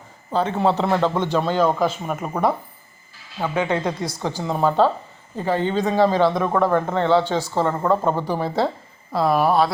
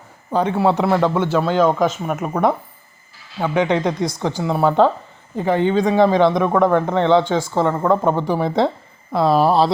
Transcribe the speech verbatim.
వారికి మాత్రమే డబ్బులు జమ అయ్యే అవకాశం ఉన్నట్లు కూడా అప్డేట్ అయితే తీసుకొచ్చిందనమాట. ఇక ఈ విధంగా మీరు అందరూ కూడా వెంటనే ఎలా చేసుకోవాలని కూడా ప్రభుత్వం అయితే